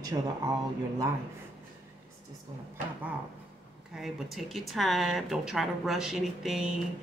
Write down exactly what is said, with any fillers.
each other all your life. It's just gonna pop out, okay? But take your time. Don't try to rush anything.